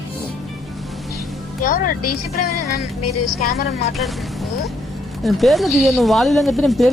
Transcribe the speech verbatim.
ఎవరు డీసీ ప్రవీణ్ మీరు స్కామర్ అని మాట్లాడుతున్నారు? నేను పేర్లు తీయ నువ్వు వాళ్ళు అని చెప్పి నేను పేరు